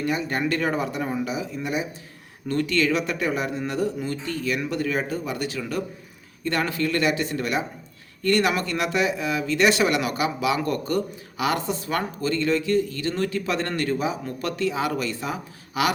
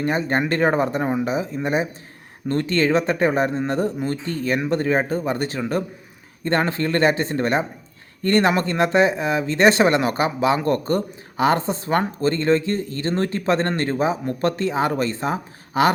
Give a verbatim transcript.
കഴിഞ്ഞാൽ രണ്ട് രൂപയുടെ വർധനവുണ്ട്. ഇന്നലെ നൂറ്റി എഴുപത്തെട്ട് ഉള്ളായിരുന്നു, ഇന്നത് നൂറ്റി എൺപത് രൂപയായിട്ട് വർദ്ധിച്ചിട്ടുണ്ട്. ഇതാണ് ഫീൽഡ് ലാറ്റക്സിൻ്റെ വില. ഇനി നമുക്ക് ഇന്നത്തെ വിദേശ വില നോക്കാം. Bangkok R S S one ഒരു കിലോയ്ക്ക് ഇരുന്നൂറ്റി പതിനൊന്ന് രൂപ മുപ്പത്തി ആറ് പൈസ. ആർ